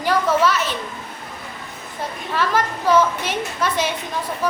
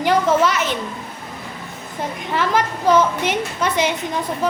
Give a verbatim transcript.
inyong gawain. Salamat po din kasi sinusupport